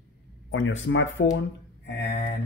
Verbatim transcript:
on your smartphone, and